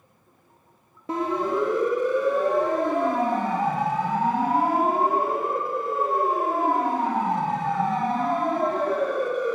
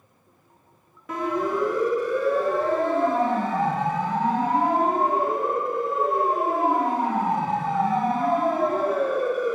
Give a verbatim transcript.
(no speech)